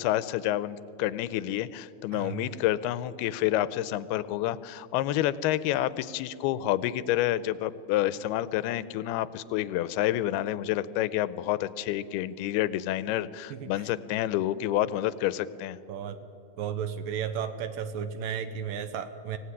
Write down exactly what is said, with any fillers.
साज सजावट करने के लिए, तो मैं उम्मीद करता हूँ कि फिर आपसे संपर्क होगा। और मुझे लगता है कि आप इस चीज़ को हॉबी की तरह जब आप अ, इस्तेमाल कर रहे हैं, क्यों ना आप इसको एक व्यवसाय भी बना लें। मुझे लगता है कि आप बहुत अच्छे एक इंटीरियर डिज़ाइनर बन सकते हैं, लोगों की बहुत मदद कर सकते हैं। बहुत बहुत बहुत शुक्रिया। तो आपका अच्छा सोचना है कि मैं ऐसा मैं